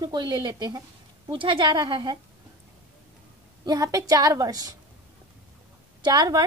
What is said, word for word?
कोई ले लेते हैं। पूछा जा रहा है यहाँ पे चार वर्ष चार वर्ष